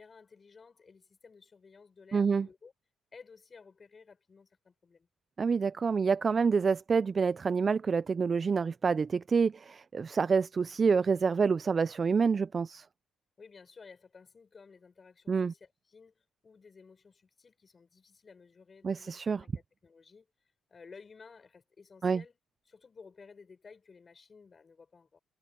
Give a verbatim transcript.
caméras intelligentes et les systèmes de surveillance de l'air Mmh et mh. de l'eau aident aussi à repérer rapidement certains problèmes. Ah oui, d'accord, mais il y a quand même des aspects du bien-être animal que la technologie n'arrive pas à détecter. Heu, ça reste aussi, heu, réservé à l'observation humaine, je pense. Oui, bien sûr, il y a certains signes comme les interactions Mmh. sociales fines ou des émotions subtiles qui sont difficiles à mesurer Ouais, c'est directement sûr. avec la technologie. Euh, l'œil humain reste Ouais. essentiel, surtout pour repérer des détails que les machines bah, ne voient pas encore.